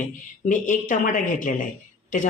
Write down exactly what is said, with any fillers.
मी एक टमाटा घेतलेला आहे, त्याच्या